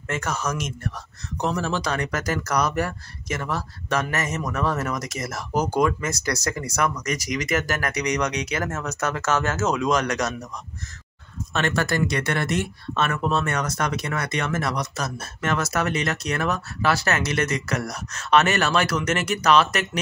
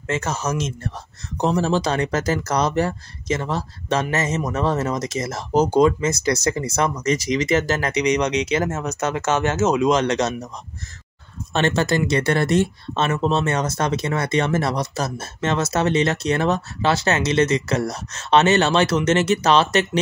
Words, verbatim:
මේක අහන් ඉන්නවා. කොහොම නමුත් අනිත් පැත්තෙන් කාව්‍ය කියනවා දන්නේ නැහැ එහෙ මොනවා වෙනවද කියලා. ඕ ගෝඩ් මේ ස්ට්‍රෙස් එක නිසා මගේ ජීවිතයක් දැන් නැති වෙයි වගේ කියලා මේ අවස්ථාවේ කාව්‍යගේ ඔළුව අල්ල ගන්නවා. අනිත් පැත්තෙන් ගෙදරදී අනුපමා මේ අවස්ථාවේ කියනවා ඇති අම්මේ නවත්තන්න. මේ අවස්ථාවේ ලීලා කියනවා රාජ්ට ඇඟිල්ල දික් කළා. අනේ ළමයි තුන්දෙනෙක්ගේ තාත්තෙක්